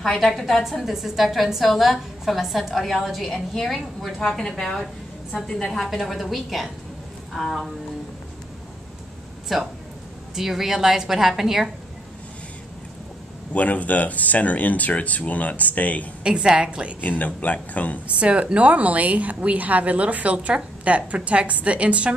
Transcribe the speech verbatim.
Hi, Doctor Dodson. This is Doctor Ansola from Ascent Audiology and Hearing. We're talking about something that happened over the weekend. Um, so, do you realize what happened here? One of the center inserts will not stay. Exactly. In the black cone. So normally we have a little filter that protects the instrument.